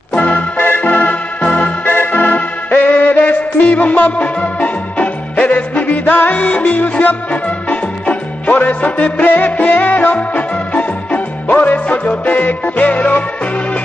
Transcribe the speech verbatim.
Eres mi bombón, eres mi vida y mi ilusión, por eso te prefiero, por eso yo te quiero.